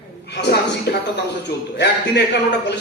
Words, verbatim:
হাসাহাসি ঠাট্টা তামসা চলতো। একদিনে একান্নটা